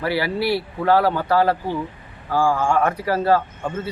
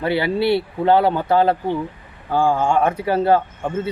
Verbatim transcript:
మరి అన్ని కులాల మతాలకు ఆర్థికంగా అభివృద్ధి